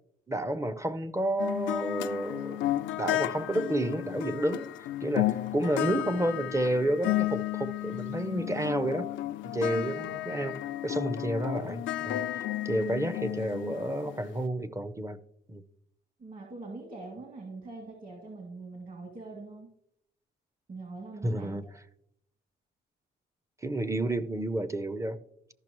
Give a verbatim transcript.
đảo mà không có đảo mà không có đất liền, đảo dựng đứng, nghĩa là cũng là nước không thôi, mình chèo vô cái hụt hụt mình thấy như cái ao vậy đó, chèo vô cái ao, cái xong mình chèo nó lại, chèo cả giác hay chèo ở Hoàng Hu thì còn gì bằng. Ừ. Mà tôi là biết chèo quá này, mình thuê người ta chèo cho mình, mình ngồi chơi được không? Mình ngồi thôi mình làm. Kiếm người yêu đi, người yêu bà chèo cho.